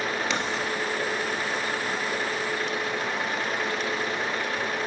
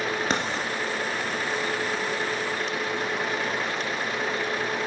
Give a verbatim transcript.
(no speech)